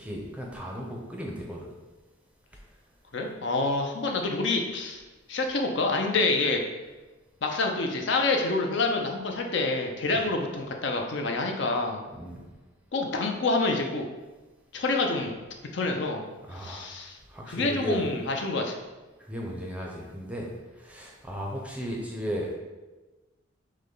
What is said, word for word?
이렇게 그냥 다 넣고 끓이면 되거든. 그래? 아, 한번 나도 요리 시작해볼까? 아닌데 이게 막상 또 이제 쌀의 재료를 하려면 한 번 살 때 대량으로 보통 갖다가 구매 많이 하니까 꼭 남고 하면 이제 꼭 처리가 좀 불편해서 아, 그게 조금 아쉬운 것 같아. 그게 문제긴 하지. 근데 아 혹시 집에